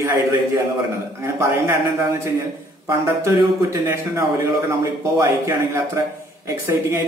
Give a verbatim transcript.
Dehydrate ചെയ്യാന്ന് പറയുന്നത്. അങ്ങനെ പറയാൻ കാരണം എന്താണെന്ന് വെച്ച് കഴിഞ്ഞാൽ പണ്ടത്തെ ഒരു കുറ്റന്വേഷണ നോവലുകളൊക്കെ നമ്മൾ ഇപ്പോൾ വായിക്കുകയാണെങ്കിൽ അത്ര എക്സൈറ്റിംഗ് ആയിട്ട്